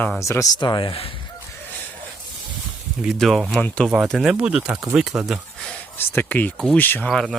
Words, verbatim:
А, зростає. Відео монтувати не буду, так викладу. Ось такий кущ гарно